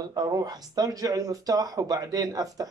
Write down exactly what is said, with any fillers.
اروح استرجع المفتاح وبعدين افتح